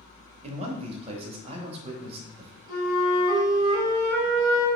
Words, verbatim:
In one of these places, I once witnessed